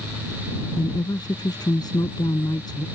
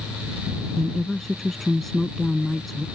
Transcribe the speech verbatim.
Whenever citrus trees smoke down night